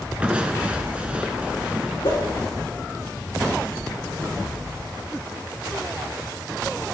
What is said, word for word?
(no speech)